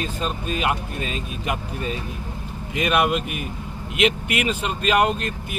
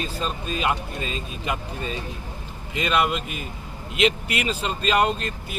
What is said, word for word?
सर्दी आती रहेगी जाती रहेगी, फिर आवेगी, ये तीन सर्दियाँ होगी।